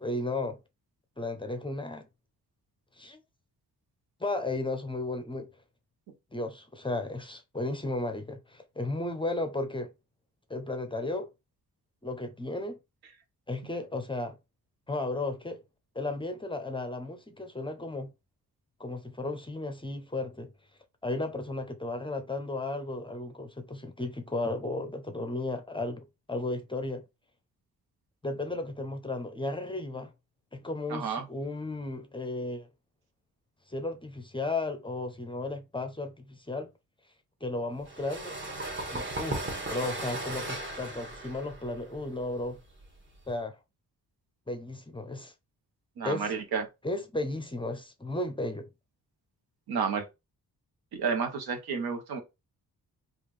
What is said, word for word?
Ey, no, Planetaria es una... pa- Ey, no, es muy buen, muy... Dios, o sea, es buenísimo, marica. Es muy bueno porque el planetario lo que tiene es que, o sea, no, bro, es que el ambiente, la, la, la música suena como, como si fuera un cine así fuerte. Hay una persona que te va relatando algo, algún concepto científico, algo de astronomía, algo, algo de historia. Depende de lo que esté mostrando. Y arriba es como un, ci- Ajá. un eh, cielo artificial o si no el espacio artificial que lo va mostrando. Y uff, bro, o sea, como que se aproximan los planetas. Uy, no, bro. O sea, bellísimo. Es, Nada, es, marica. es bellísimo, es muy bello. Nada, marica. Además, tú sabes que a mí me gusta